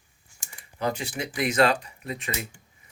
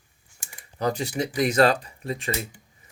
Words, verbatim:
I've just nipped these up, literally